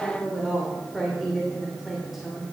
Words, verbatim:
I don't know at all, right? Edith and Playton.